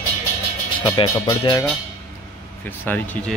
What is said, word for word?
इसका बैकअप बढ़ जाएगा, फिर सारी चीज़ें